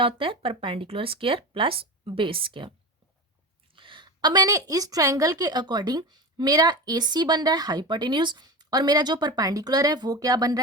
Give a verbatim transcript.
होता है perpendicular square plus base square. अब मैंने इस ट्रायंगल के अकॉर्डिंग मेरा ए सी बन रहा है हाइपोटेन्यूज और मेरा जो परपेंडिकुलर है वो क्या बन रहा है